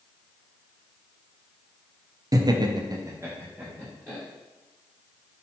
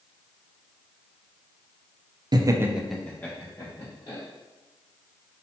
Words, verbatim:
(no speech)